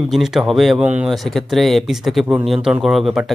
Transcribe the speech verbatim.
জিনিসটা হবে এবং সেক্ষেত্রে এপিসি থেকে পুরো নিয়ন্ত্রণ করা হবে ব্যাপারটা।